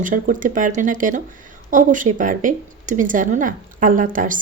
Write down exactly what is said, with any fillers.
সংসার করতে পারবে না কেন? অবশ্যই পারবে। তুমি জানো না আল্লাহ তার